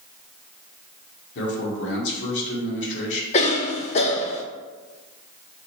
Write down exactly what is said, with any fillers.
Therefore, grants first administration.